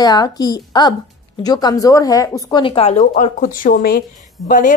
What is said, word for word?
कि अब जो कमजोर है उसको निकालो और खुद शो में बने